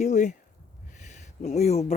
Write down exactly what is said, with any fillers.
Ну, ми його брали.